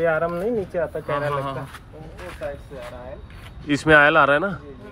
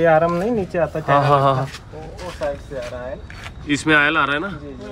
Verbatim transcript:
ये आराम नहीं नीचे आता है। हाँ हाँ हाँ, वो साइड से आ रहा है, इसमें आयल आ रहा है ना।